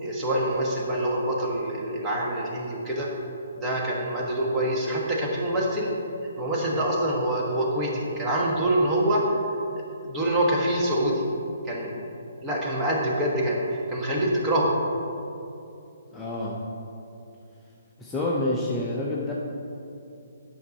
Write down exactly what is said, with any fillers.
سواء الممثل بقى اللي هو البطل العام الهندي وكده، ده كان مأدي دور كويس. حتى كان في ممثل، الممثل ده اصلا هو هو كويتي، كان عامل دور ان هو دور ان هو كفيل سعودي، كان لا كان مأدي بجد، كان كان مخليك تكرهه. اه بس هو مش الراجل ده